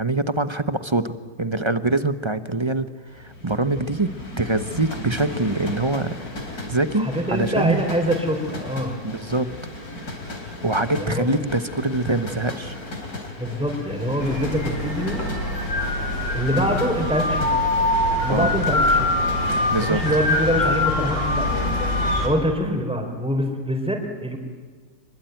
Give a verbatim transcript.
يعني هي طبعا حاجة مقصودة إن الألجوريزم بتاعت اللي هي البرامج دي تغذيك بشكل إن هو ذكي الحاجات اللي انت علشان. عايز عايزه تشوفها اه. بالظبط. وحاجات هو تخليك تذكر اللي ده متزهقش. بالظبط، يعني هو بيجيب لك الفيديو اللي بعده انت عايز تشوفه، اللي اه بعده انت عايز تشوفه، مش اللي هو بالظبط. الفيديو ده مش عاجبك انا هشوف، لا هو انت هتشوف اللي بعده، وبالذات